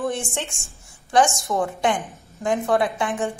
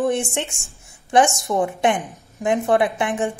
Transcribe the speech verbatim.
two is six plus four, ten. Then for rectangle